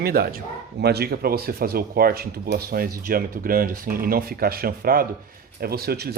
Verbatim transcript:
Umidade. Uma dica para você fazer o corte em tubulações de diâmetro grande assim e não ficar chanfrado é você utilizar